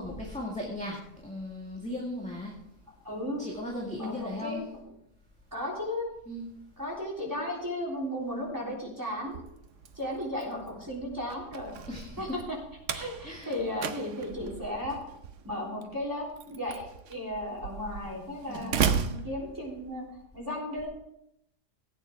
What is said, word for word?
một cái phòng dạy nhạc um, riêng mà. Ừ. Chị có bao giờ nghĩ đến việc đấy không? Có chứ. Ừ. Có chứ, chị nói chứ một, một lúc nào đấy chị chán. Chị em thì dạy học học sinh nó chán rồi. thì, thì thì chị sẽ mở một cái lớp dạy ở ngoài, thế là kiếm chừng dăm đứa